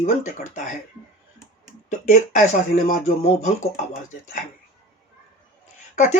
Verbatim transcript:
जीवन तय करता है। तो एक ऐसा सिनेमा जो मोहभंग को आवाज देता है। कथित